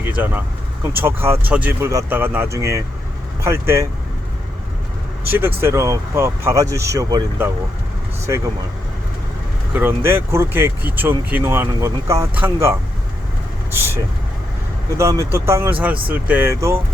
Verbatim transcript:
이잖아. 그럼 저, 가, 저 집을 갖다가 나중에 팔 때 취득세로 바가지 씌워버린다고, 세금을. 그런데 그렇게 귀촌 귀농하는 거는 까 탄감. 그 다음에 또 땅을 샀을 때에도